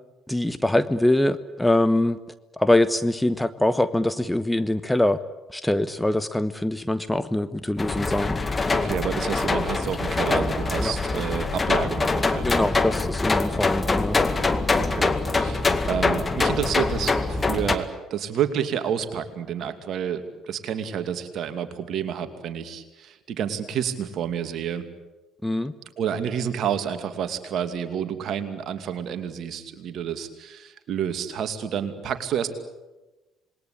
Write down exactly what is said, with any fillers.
die ich behalten will, ähm, aber jetzt nicht jeden Tag brauche, ob man das nicht irgendwie in den Keller stellt, weil das kann, finde ich, manchmal auch 'ne gute Lösung sein. Okay, aber das heißt, dann hast du auch 'n Keller, du hast, äh, Ablage. Genau, das ist immer 'n Fall, genau. Ähm, mich interessiert das für das wirkliche Auspacken, den Akt, weil das kenne ich halt, dass ich da immer Probleme habe, wenn ich die ganzen Kisten vor mir sehe. Mhm. Oder ein Riesenchaos einfach, was quasi wo du keinen Anfang und Ende siehst, wie du das löst. Hast du dann packst du erst